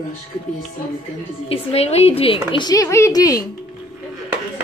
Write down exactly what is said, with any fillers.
Ismail, what are you doing? Ishay, what are you doing?